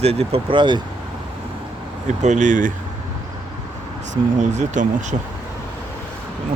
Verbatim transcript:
Дяді по правій і по лівій смузі, тому що, тому